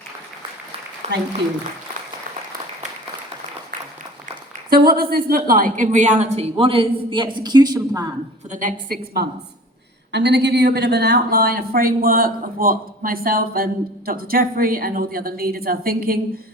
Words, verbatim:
Thank you. So what does this look like in reality? What is the execution plan for the next six months? I'm going to give you a bit of an outline, a framework of what myself and Doctor Jeffrey and all the other leaders are thinking.